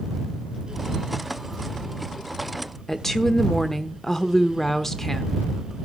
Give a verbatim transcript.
At two in the morning, a halloo roused camp.